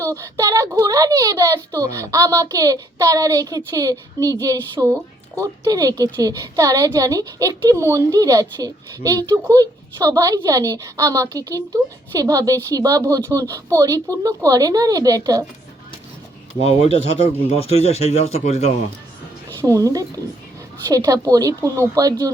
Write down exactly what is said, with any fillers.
তারা ঘোড়া নিয়ে ব্যস্ত, আমাকে তারা রেখেছে নিজের শোক করতে রেখেছে। তারা জানে একটি মন্দির আছে, এইটুকুই সবাই জানে। আমাকে কিন্তু সেভাবে শিবা ভোজন পরিপূর্ণ করে না রে বেটা। মা ওইটা ছাতা নষ্ট হয়ে যায়, সেই ব্যবস্থা করে দাও মা। শুনবে তুই, সেটা পরিপূর্ণ উপার্জন